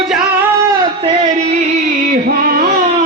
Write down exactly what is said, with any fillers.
जा तेरी हाँ